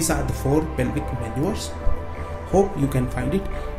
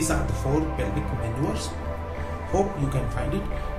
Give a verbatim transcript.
These are the four pelvic manures. Hope you can find it